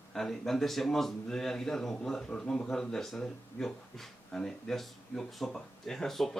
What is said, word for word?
hani ben ders yapmazdım diye yani giderdim okula, öğretmen bakardı derslere, yok. Hani ders yok, sopa. sopa.